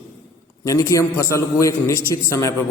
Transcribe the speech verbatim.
यानी कि हम फसल को एक निश्चित समय पर